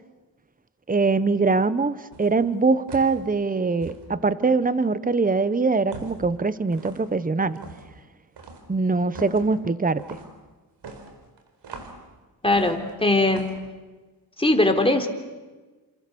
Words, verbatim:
eh, migrábamos, era en busca de, aparte de una mejor calidad de vida, era como que un crecimiento profesional. No sé cómo explicarte. Claro. Eh, sí, pero por eso.